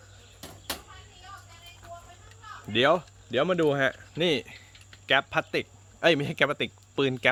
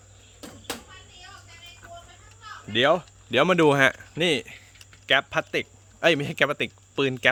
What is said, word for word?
เดี๋ยวเดี๋ยวมาดูฮะนี่แก๊ปพลาสติกเอ้ยไม่ใช่แก๊ปพลาสติกปืนแก๊ป